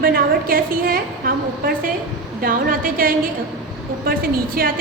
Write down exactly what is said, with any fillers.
बनावट कैसी है, हम ऊपर से डाउन आते जाएंगे, ऊपर से नीचे आते